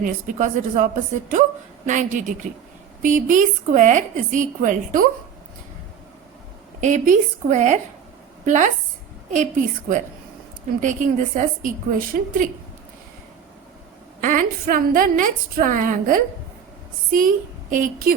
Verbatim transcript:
hypotenuse because it is opposite to ninety degree. P B square is equal to A B square plus A P square. I am taking this as equation three. And from the next triangle C A Q,